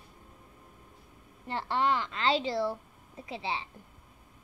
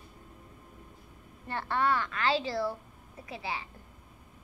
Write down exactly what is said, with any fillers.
Nuh-uh, I do. Look at that.